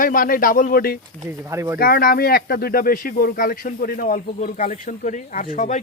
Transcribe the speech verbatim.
মানে double body, জি জি ভারী body. কারণ আমি একটা দুইটা বেশি গরু কালেকশন করি না, অল্প গরু কালেকশন করি। আর সবাই